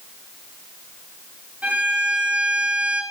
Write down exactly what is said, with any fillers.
(no speech)